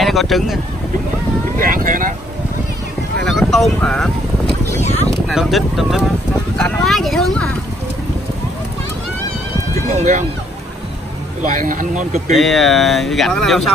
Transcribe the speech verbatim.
Đây có trứng. Trứng trứng vàng này nè. Này là có tôm hả? Này tôm tích, tôm tích. Cánh. Quá dễ thương quá à. Trứng ngon ghê không? Cái loại này ăn ngon cực kỳ. Cái, cái gạch